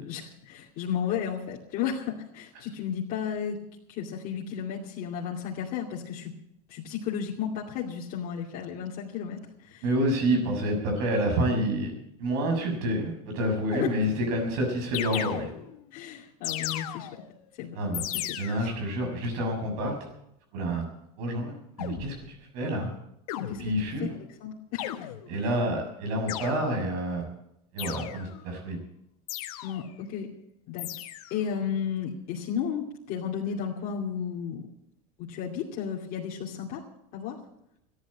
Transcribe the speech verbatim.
je, je m'en vais en fait, tu vois. Tu, tu me dis pas que ça fait huit kilomètres s'il y en a vingt-cinq à faire, parce que je suis, je suis psychologiquement pas prête justement à aller faire les vingt-cinq kilomètres. Mais eux aussi, ils pensaient être pas prêts. À la fin, ils, ils m'ont insulté, faut t'avouer, mais ils étaient quand même satisfaits de leur journée. Ah ouais, c'est chouette. C'est bon. Ah bah, il y en a un, je te jure, juste avant qu'on parte, je roule un gros journal. Mais qu'est-ce que tu fais là? Et puis il fume. Et là, et là, on part et, euh, et voilà, on la fruit. Oh, ok, d'accord. Et, euh, et sinon, tes randonnées dans le coin où, où tu habites, il y a des choses sympas à voir?